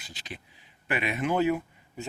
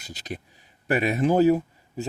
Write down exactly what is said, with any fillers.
трішечки перегною.